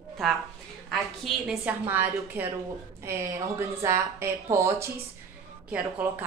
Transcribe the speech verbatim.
tá? Aqui nesse armário eu quero é, organizar é, potes, quero colocar